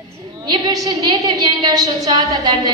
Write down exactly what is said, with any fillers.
Një përshëndetje vjen nga shoqata Dardanelli.